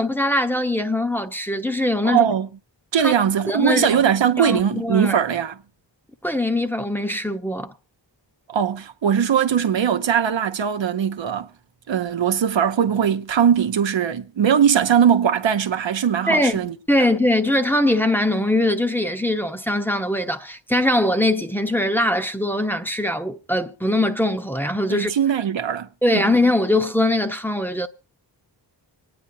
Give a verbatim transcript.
不加辣椒也很好吃，就是有那种哦，这个汤样子会底的那不会像有点种香像桂林米粉味儿。儿了呀？桂林米粉我没吃过，哦，我是说就是没有加了辣椒的那个呃螺蛳粉儿，会不会汤底就是没有你想象那么寡淡是吧？还是蛮好吃的，对你觉得？对对，就是汤底还蛮浓郁的，就是也是一种香香的味道。加上我那几天确实辣的吃多了，我想吃点儿呃不那么重口的，然后就对，是清淡一点儿的。对，然后那嗯。天我就喝那个汤，我就觉得